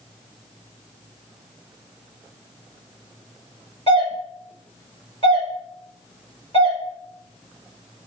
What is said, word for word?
(no speech)